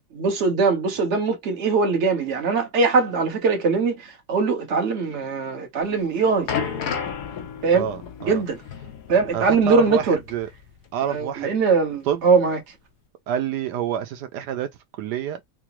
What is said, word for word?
بص قدام، بص قدام ممكن ايه هو اللي جامد. يعني انا اي حد على فكره يكلمني اقول له اتعلم آه، اتعلم اي اي، فاهم اه اه. جدا، فاهم، انا اتعلم حتى نيورال اعرف نتورك. واحد، اعرف واحد لان ال- طب اه معاك. قال لي هو اساسا احنا دلوقتي في الكليه